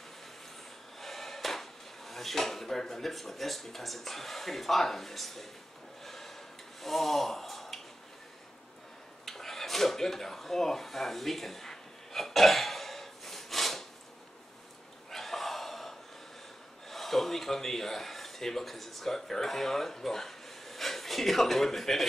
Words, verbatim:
I should have burned my lips with this because it's pretty hot on this thing. Oh. I feel good now. Oh, I'm leaking. Don't leak on the uh, table because it's got everything on it. Well, you'll ruin the finish.